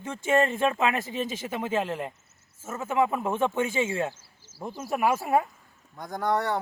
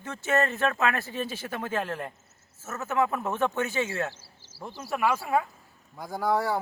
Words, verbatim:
विद्युतचे result पाहण्यासाठी यांच्या शेतामध्ये आलेला आहे. सर्वप्रथम आपण भाऊचा परिचय घेऊया. भाऊ, तुमचं नाव सांगा. माझं नाव आहे